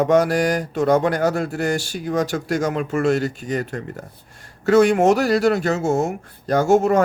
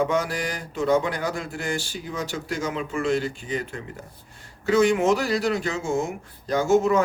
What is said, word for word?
라반의 또 라반의 아들들의 시기와 적대감을 불러일으키게 됩니다. 그리고 이 모든 일들은 결국 야곱으로